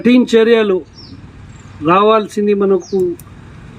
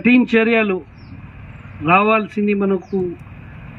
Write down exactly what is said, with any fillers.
కఠిన చర్యలు రావాల్సింది మనకు